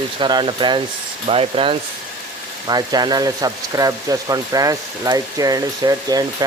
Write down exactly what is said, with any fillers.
నమస్కారం అండి friends, bye friends. మా ఛానల్ని సబ్స్క్రైబ్ చేసుకోండి ఫ్రెండ్స్, లైక్ చేయండి, షేర్ చేయండి ఫ్రెండ్స్.